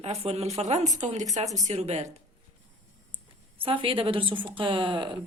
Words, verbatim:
عفوا من الفران، نسقيوهم ديك الساعات بالسيرو بارد. صافي دابا درتو فوق